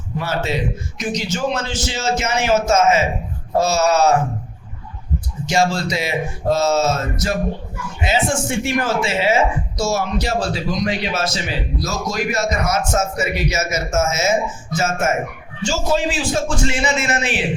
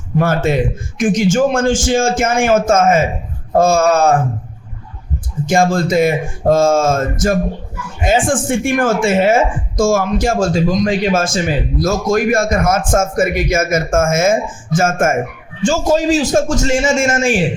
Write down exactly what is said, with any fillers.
मारते हैं, क्योंकि जो मनुष्य क्या नहीं होता है, आ, क्या बोलते हैं, जब ऐसा स्थिति में होते हैं तो हम क्या बोलते हैं मुंबई के भाषा में, लोग कोई भी आकर हाथ साफ करके क्या करता है, जाता है, जो कोई भी उसका कुछ लेना देना नहीं है।